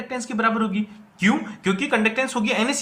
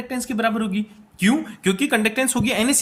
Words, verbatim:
Conductance के बराबर होगी। क्यों? क्योंकि कंडक्टेंस होगी एन